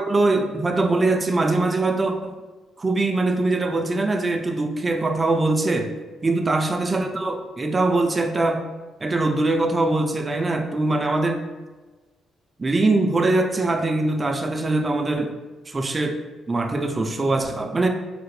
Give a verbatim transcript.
হয়তো বলে যাচ্ছে, মাঝে মাঝে হয়তো খুবই মানে তুমি যেটা বলছিলে না যে একটু দুঃখের কথাও বলছে, কিন্তু তার সাথে সাথে তো এটাও বলছে একটা একটা রোদ্দুরের কথাও বলছে, তাই না? একটু মানে আমাদের ঋণ ভরে যাচ্ছে হাতে, কিন্তু তার সাথে সাথে তো আমাদের শস্যের মাঠে তো শস্যও আছে, মানে